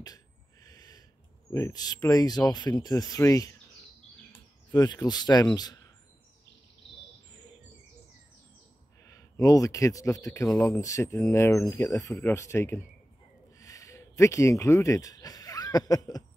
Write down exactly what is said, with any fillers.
It splays off into three vertical stems, and all the kids love to come along and sit in there and get their photographs taken, Vicky included.